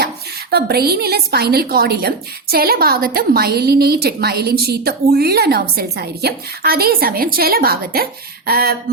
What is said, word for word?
അപ്പൊ ബ്രെയിനിലെ സ്പൈനൽ കോഡിലും ചില ഭാഗത്ത് മൈലിനേറ്റഡ് മൈലിൻ ഷീത്ത് ഉള്ള നെർവ് സെൽസ് ആയിരിക്കും. അതേസമയം ചില ഭാഗത്ത്